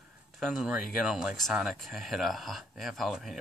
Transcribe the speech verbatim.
Depends on where you get them, like Sonic. I hit a, they have jalapeno